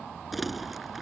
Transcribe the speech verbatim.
(no speech)